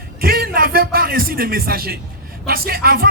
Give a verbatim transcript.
qui n'avait pas reçu de messager. Parce qu'avant